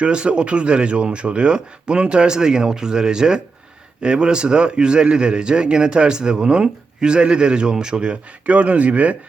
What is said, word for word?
Şurası otuz derece olmuş oluyor. Bunun tersi de yine otuz derece. E, burası da yüz elli derece. Yine tersi de bunun yüz elli derece olmuş oluyor. Gördüğünüz gibi